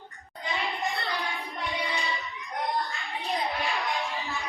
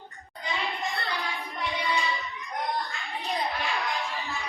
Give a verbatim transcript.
Sekarang kita sudah masuk pada uh, akhir ya.